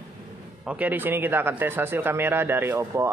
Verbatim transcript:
Oke, di sini kita akan tes hasil kamera dari Oppo